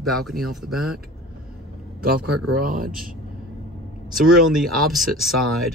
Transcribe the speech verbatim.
balcony off the back. Golf cart garage. So we're on the opposite side